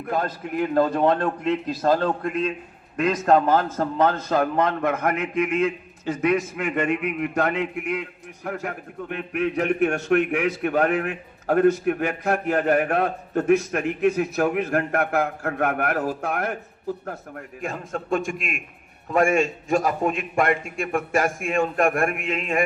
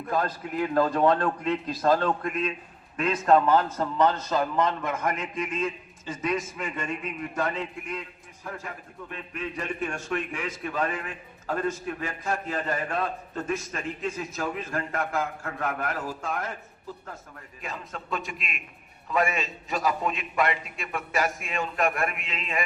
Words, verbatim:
विकास के लिए, नौजवानों के लिए, किसानों के लिए, देश का मान सम्मान स्वाभिमान बढ़ाने के लिए, इस देश में गरीबी मिटाने के लिए, हर व्यक्ति को पेयजल के रसोई गैस के बारे में अगर उसकी व्याख्या किया जाएगा तो जिस तरीके से चौबीस घंटा का खंड रामायण होता है उतना समय दे। हम सबको, चूंकि हमारे जो अपोजिट पार्टी के प्रत्याशी हैं उनका घर भी यही है।